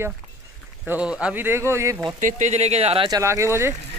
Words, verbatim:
तो अभी देखो ये बहुत तेज तेज लेके जा रहा है चला के मुझे।